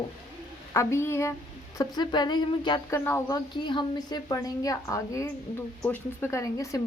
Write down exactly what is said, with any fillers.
अभी है, सबसे पहले हमें क्या करना होगा कि हम इसे पढ़ेंगे, आगे दो क्वेश्चंस पे करेंगे सिंपल